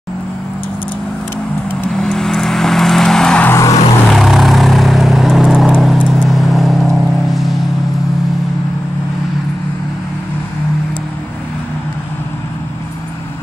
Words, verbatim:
(no speech)